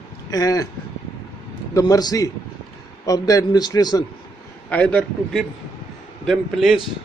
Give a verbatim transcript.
uh, the mercy of the administration, either to give them place